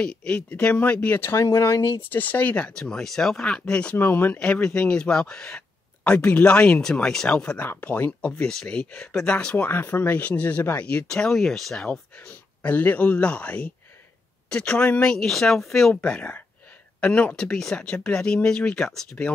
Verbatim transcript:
It, there might be a time when I need to say that to myself. At this moment, everything is well. I'd be lying to myself at that point, obviously, but that's what affirmations is about. You tell yourself a little lie to try and make yourself feel better and not to be such a bloody misery guts, to be honest.